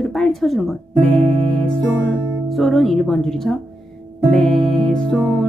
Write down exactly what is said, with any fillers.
빨리 쳐주는 거예요. 레, 솔, 솔은 일 번 줄이죠. 레, 솔,